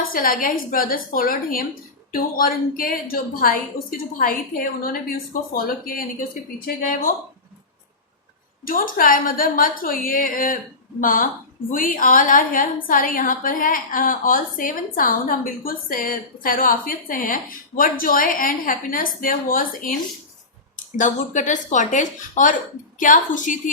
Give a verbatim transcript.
चला गया, his brothers followed him to, और उनके जो भाई उसके जो भाई थे उन्होंने भी उसको फॉलो किया, यानी कि उसके पीछे गए वो। डोंट क्राई मदर, मत रोइए माँ, वी ऑल आर हेयर, हम सारे यहाँ पर हैं, ऑल सेव एंड साउंड, हम बिल्कुल खैर आफियत से हैं। What Joy and happiness there was in the wood cutters cottage, और क्या खुशी थी